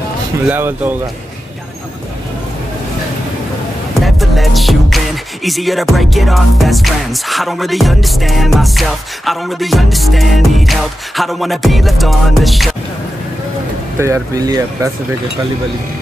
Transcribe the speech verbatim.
Level तो होगा। Never let you in, easier to break it off best friends. I don't really understand myself, I don't really understand, need help, I don't wanna be left on the shelf। तो यार P लिया पैसे दे के खाली वाली।